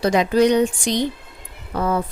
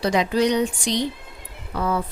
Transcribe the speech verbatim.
So that we'll see uh,